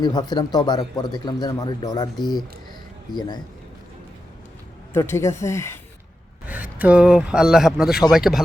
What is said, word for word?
আমি ভাবছিলাম তবারক, পরে দেখলাম যেন মানুষ ডলার দিয়ে ইয়ে নেয়। তো ঠিক আছে, তো আল্লাহ আপনাদের সবাইকে ভালো